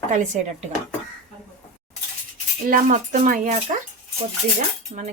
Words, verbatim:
కలిసేటట్టుగా ఇలా మొత్తం అయ్యాక కొద్దిగా మనకి